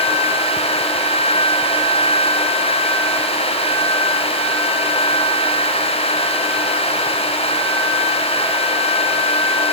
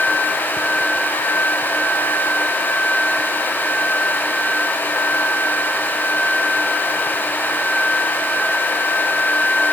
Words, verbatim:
(no speech)